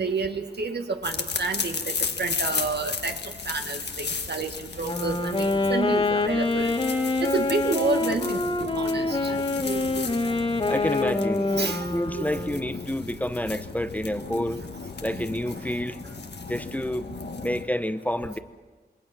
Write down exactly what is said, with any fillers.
The early stages of understanding the different uh, types of panels, the installation process, and the incentives available. It's a bit overwhelming to be honest. I can imagine. It feels like you need to become an expert in a whole, like a new field, just to make an informed